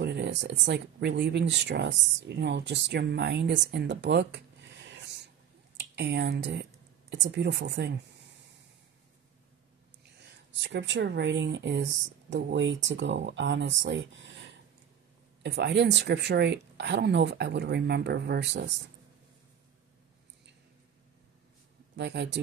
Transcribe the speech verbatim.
what it is. It's like relieving stress, you know, just your mind is in the book, and it's a beautiful thing. Scripture writing is the way to go, honestly. If I didn't scripture write, I don't know if I would remember verses like I do